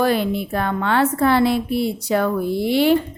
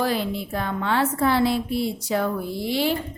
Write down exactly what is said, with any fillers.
इन्हीं का मांस खाने की इच्छा हुई